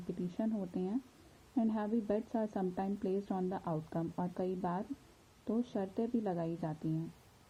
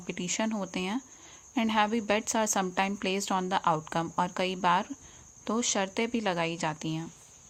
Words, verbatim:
Competition होते हैं। And heavy bets are sometime placed on the outcome, और कई बार तो शर्तें भी लगाई जाती हैं।